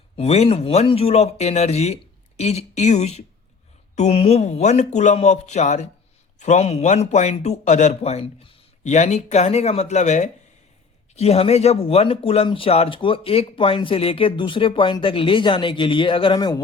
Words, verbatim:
When one joule of energy is used to move one coulomb of charge from one point to other point, यानी कहने का मतलब है कि हमें जब वन कूलम चार्ज को एक पॉइंट से लेकर दूसरे पॉइंट तक ले जाने के लिए अगर हमें